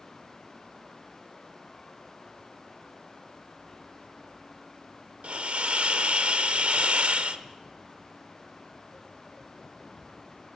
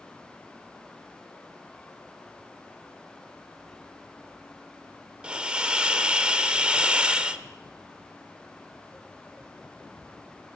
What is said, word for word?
(no speech)